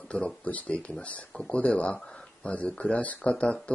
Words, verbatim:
ドロップしていきます。ここではまず暮らし方と